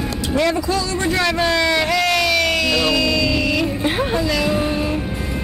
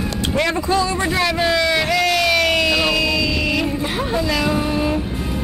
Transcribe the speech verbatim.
We have a cool Uber driver. Hey! Hello. Hello.